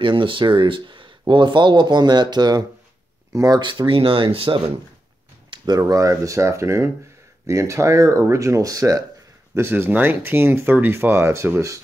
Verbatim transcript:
in the series. Well, I follow up on that uh, Marx three ninety-seven that arrived this afternoon. The entire original set. This is nineteen thirty-five, so this